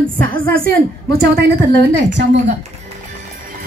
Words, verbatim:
Xã Gia Xuyên. Một tràng tay nữa thật lớn để chào mừng ạ.